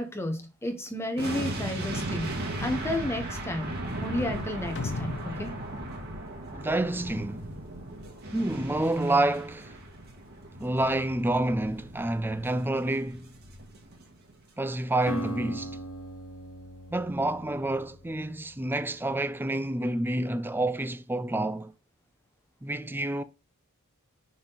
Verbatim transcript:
closed. It's merrily divesting. Until next time. Only until next time. Okay? Digesting. Hmm, more like lying dominant and uh, temporarily pacified the beast. But mark my words, its next awakening will be at the office potluck with you